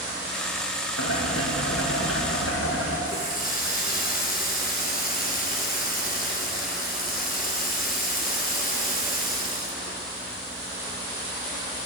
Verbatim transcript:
(no speech)